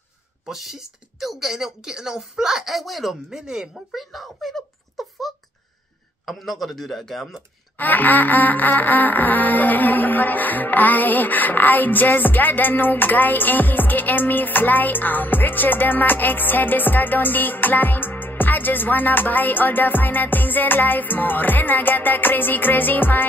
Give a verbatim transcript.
But she's still getting getting on flight. Hey, wait a minute. Marina, wait up. What the fuck? I'm not going to do that again. I'm not. I I just got a new guy and he's getting me fly. I'm richer than my ex, had to start on decline. I just wanna buy all the finer things in life more, and I got that crazy, crazy mind.